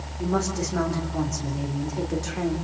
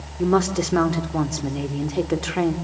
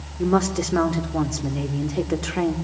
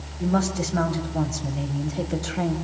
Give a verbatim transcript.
You must dismount at once, milady, and take the train.